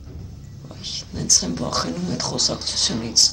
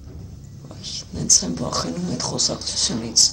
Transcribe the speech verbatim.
Նենց եմ վախենում այդ խոսակցությունից։